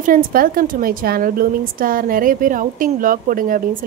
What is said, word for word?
Friends, welcome to my channel Blooming Star. நிறைய பேர் outing vlog போடுங்க அப்படினு